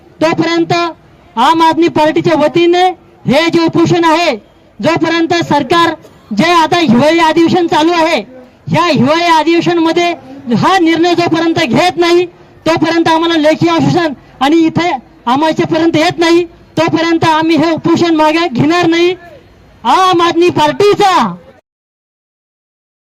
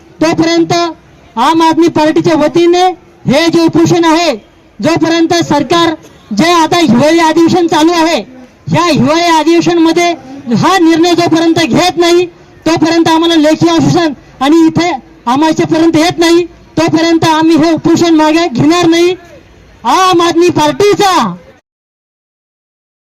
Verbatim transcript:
तोपर्यंत आम आदमी पार्टीच्या वतीने हे जे उपोषण आहे, जोपर्यंत सरकार जे आता हिवाळी अधिवेशन चालू आहे, ह्या हिवाळी अधिवेशन मध्ये हा निर्णय जोपर्यंत घेत नाही, तोपर्यंत आम्हाला लेखी आश्वासन आणि इथे आम्हाच्यापर्यंत येत नाही, तोपर्यंत आम्ही हे उपोषण मागे घेणार नाही. आम आदमी पार्टीचा